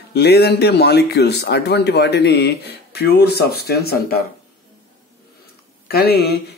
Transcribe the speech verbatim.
లేదంటే మాలిక్యూల్స్, అటువంటి వాటిని ప్యూర్ సబ్స్టెన్స్ అంటారు. కానీ